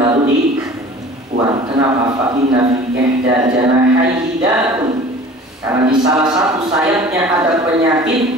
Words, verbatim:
Lalu di uang. Kenapa? Fa inna fi ihda janahaihi da'un. Karena di salah satu sayapnya ada penyakit